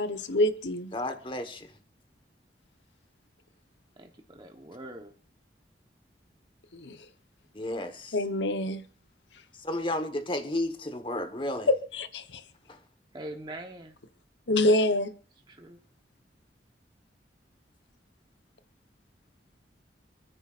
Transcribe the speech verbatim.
God is with you. God bless you. Thank you for that word. Yes. Amen. Some of y'all need to take heed to the word, really. Amen. Amen. It's true.